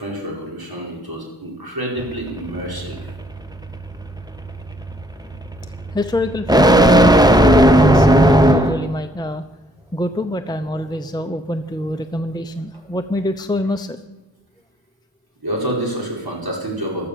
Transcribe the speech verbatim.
French Revolution, it was incredibly immersive. Historical fiction is uh, usually my uh, go-to, but I'm always uh, open to recommendation. What made it so immersive? He also did such a fantastic job of